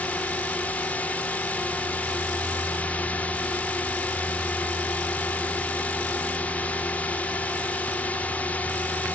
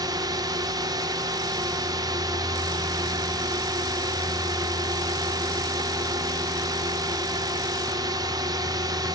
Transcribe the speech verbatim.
(no speech)